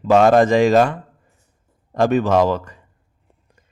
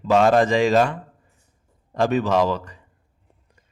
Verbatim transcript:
बाहर आ जाएगा अभिभावक।